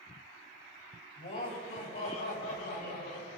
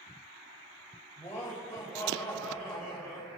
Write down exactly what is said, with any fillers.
(no speech)